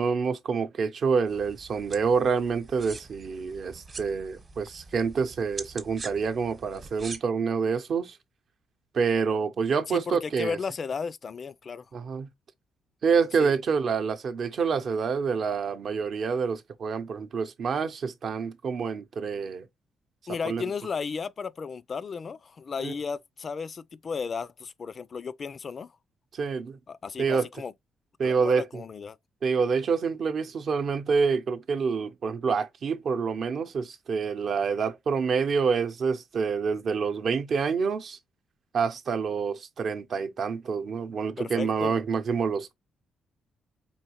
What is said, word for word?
no hemos como que hecho el, el sondeo realmente de si este pues gente se, se juntaría como para hacer un torneo de esos, pero pues yo Sí, apuesto a porque hay que ver que las edades también, claro. ajá. Sí, es que de Sí, hecho la, las de hecho las edades de la mayoría de los que juegan, por ejemplo, Smash están como entre, o sea, mira, ahí ponle tienes tú, la I A para preguntarle, ¿no? La sí, I A sabe ese tipo de datos, por ejemplo, yo pienso, ¿no? sí, A- te Así, digo, así te, como te la, digo para la de, comunidad. te digo, de hecho, a simple vista, usualmente creo que el, por ejemplo, aquí por lo menos, este, la edad promedio es este, desde los veinte años hasta los treinta y tantos, ¿no? Ponle tú que ma- Perfecto. máximo los